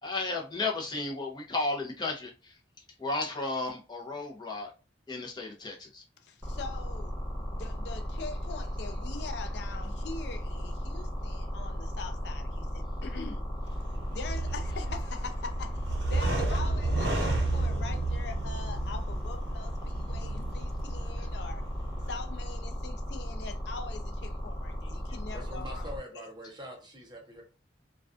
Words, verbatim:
I have never seen what we call in the country where I'm from a roadblock in the state of Texas. So the, the checkpoint that we have down here in Houston, on the south side of Houston, there's, there's always a checkpoint right there uh, off of Buffalo Speedway and six ten or South Main and six ten. There's always a checkpoint right there. You can never That's go my story, by the way. Shout out to She's Happy Here.